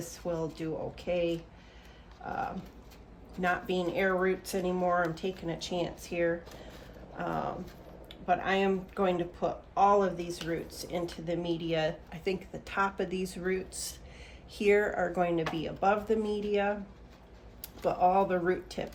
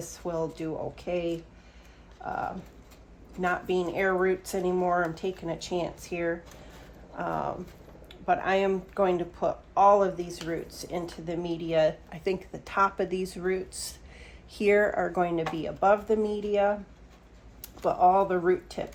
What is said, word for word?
This will do okay. Um, not being air roots anymore, I'm taking a chance here. Um, but I am going to put all of these roots into the media. I think the top of these roots here are going to be above the media, but all the root tips